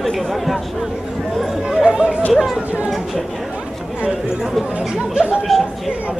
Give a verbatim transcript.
Go zagrać. Czy to jest połączenie? Może troszkę szybciej, ale